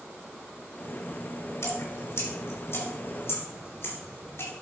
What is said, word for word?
(no speech)